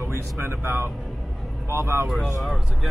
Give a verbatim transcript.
We spent about twelve hours. twelve hours again.